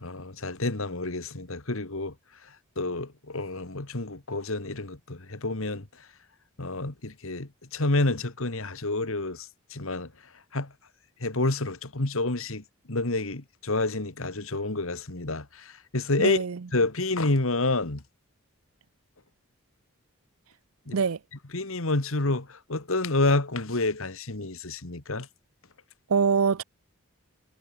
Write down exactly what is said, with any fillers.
어, 잘 됐나 모르겠습니다. 그리고 또 어, 뭐 중국 고전 이런 것도 해보면 어, 이렇게 처음에는 접근이 아주 어려웠지만 하, 해볼수록 조금 조금씩 능력이 좋아지니까 아주 좋은 것 같습니다. 그래서 A, 네. 저 B님은 네. B님은 주로 어떤 의학 공부에 관심이 있으십니까? 어,